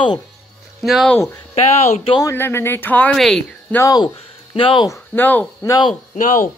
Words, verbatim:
No, no, Belle, don't eliminate Tari. No, no, no, no, no.